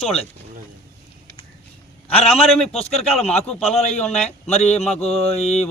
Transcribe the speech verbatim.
చూడలేదు. ఆ రామారావు మీకు పుష్కర కాలం మాకు పొలాలు అవి ఉన్నాయి, మరి మాకు ఈ